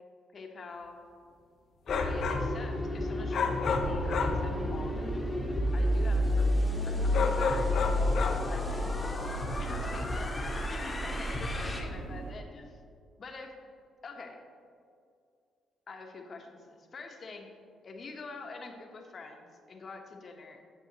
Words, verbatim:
PayPal, I accept. If someone's trying to pay me, I accept all of it. I do have a But if, okay, I have a few questions to this. First thing, if you go out in a group of friends and go out to dinner,